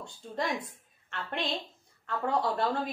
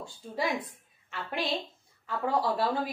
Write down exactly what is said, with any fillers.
students, આપણે આપણો અગાઉનો